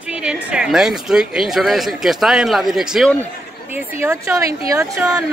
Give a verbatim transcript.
Street Insurance. Main Street Insurance, que está en la dirección dieciocho veintiocho